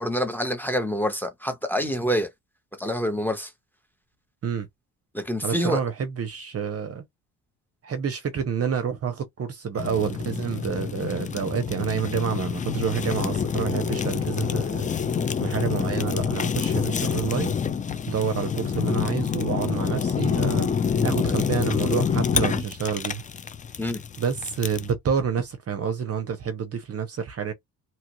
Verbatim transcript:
برضه ان انا بتعلم حاجه بالممارسه، حتى اي هوايه بتعلمها بالممارسه. امم لكن انا في الصراحه هو ما بحبش ما بحبش فكره ان انا اروح واخد كورس بقى والتزم ب- ب- باوقاتي. يعني انا ايام الجامعه ما ما كنتش بروح الجامعه اصلا، فانا ما بحبش التزم ب- بحاجه معينه. لا انا هخش مثلا اونلاين، ادور على الكورس اللي انا عايزه واقعد مع نفسي، آه، اخد خلفيه عن الموضوع حتى لو مش هشتغل بيها. مم. بس آه، بتطور من نفسك، فاهم قصدي؟ لو انت بتحب تضيف لنفسك حاجات